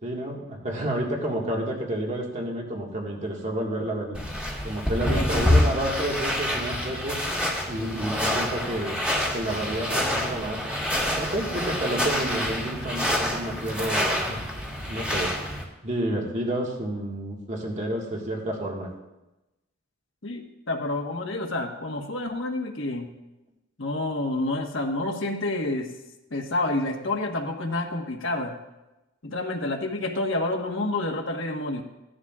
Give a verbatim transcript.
Sí, ¿no? Ahorita como que ahorita que te digo de este anime, como que me interesó volverla a verla. Como que la vi por ahí una, dos, tres veces, unas veces, y, y siento que, que la realidad es como va. Creo que es talento de mi son demasiado, no sé, divertidos, mm, placenteros de cierta forma. Sí, o sea, pero como te digo, o sea, Konosuba es un anime que no, no, es, no lo sientes pesado y la historia tampoco es nada complicada. Literalmente, la típica historia va al otro mundo, derrota al rey demonio.